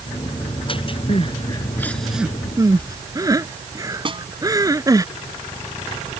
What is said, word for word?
(no speech)